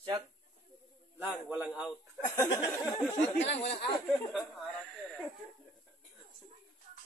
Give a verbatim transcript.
Shot lang, walang out. Shot lang, walang out.